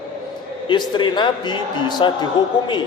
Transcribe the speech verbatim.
Istri Nabi bisa dihukumi